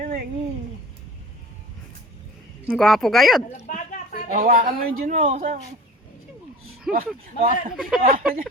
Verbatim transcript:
Gwapo gayod. Hawakan mo yung gin mo.